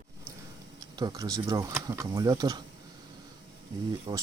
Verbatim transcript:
Так, розібрав акумулятор і ось